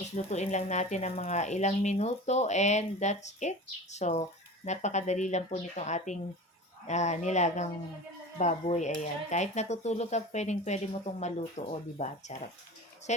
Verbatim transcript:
Lutuin lang natin ng mga ilang minuto and that's it. So, napakadali lang po nitong ating uh, nilagang baboy. Ayan. Kahit natutulog ka, pwedeng pwede mo itong maluto. O, diba? Charot.